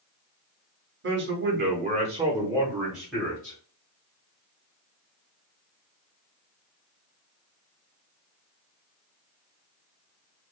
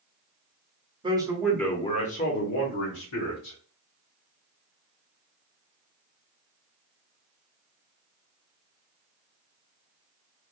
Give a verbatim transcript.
There's the window where I saw the wandering spirits.